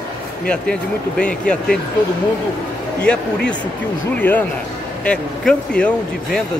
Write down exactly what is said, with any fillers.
me atende muito bem aqui, atende todo mundo, e é por isso que o Juliana é campeão de vendas